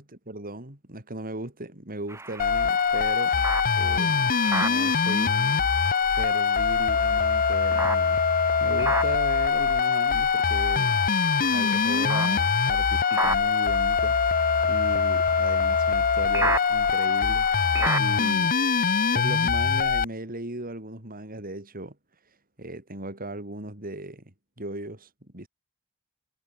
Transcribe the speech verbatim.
Perdón, no es que no me guste, me gusta el anime, pero eh, no soy un ferviente amante del anime. Me gusta ver algunos animes porque hay obra artística muy bonita y además son historias increíbles. Y pues, los mangas, me he leído algunos mangas, de hecho, eh, tengo acá algunos de JoJo's